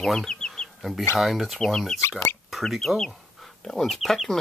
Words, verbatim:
one, and behind it's one that's got pretty, oh, that one's pecking